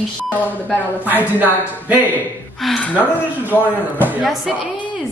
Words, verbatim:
shit all over the bed all the time. I did not, babe. None of this is going in the video. Yes, it is.